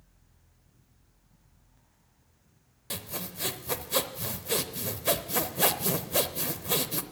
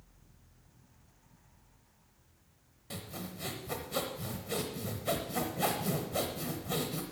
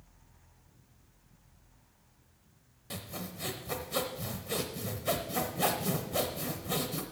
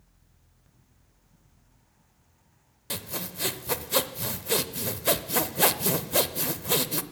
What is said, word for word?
(no speech)